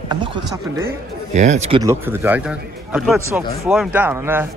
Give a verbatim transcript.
And look what's happened here. Yeah, it's good luck for the day, Dad. Good the birds have flown down and they're